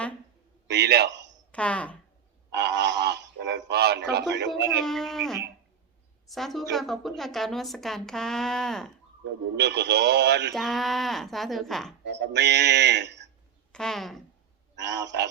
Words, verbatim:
ปีแล้วค่ะอ่าๆเจริญพรขอบคุณค่ะสาธุค่ะขอบคุณค่ะการนมัสการค่ะบุญเรื่องกุศลจ้าสาธุค่ะมีค่ะอ้าว